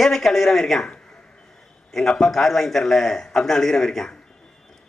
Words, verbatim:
தேவைக்கு அழுகிறவன் இருக்கான். எங்கள் அப்பா கார் வாங்கி தரல அப்படின்னு அழுகிறவன் இருக்கான்.